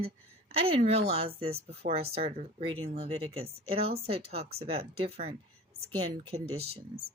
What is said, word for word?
I didn't realize this before I started reading Leviticus. It also talks about different skin conditions.